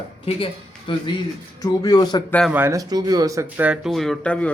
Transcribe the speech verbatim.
ठीक है। तो जी टू भी हो सकता है, माइनस टू भी हो सकता है, टू योटा भी हो